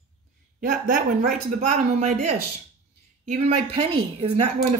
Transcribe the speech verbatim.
Yeah, that went right to the bottom of my dish. Even my penny is not going to